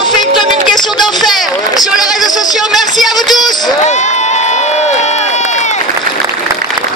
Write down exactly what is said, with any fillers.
On fait une communication d'enfer sur les réseaux sociaux. Merci à vous tous.